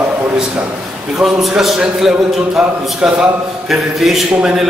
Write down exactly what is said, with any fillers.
और इसका, बिकॉज उसका स्ट्रेंथ लेवल जो था उसका था, फिर रितेश को मैंने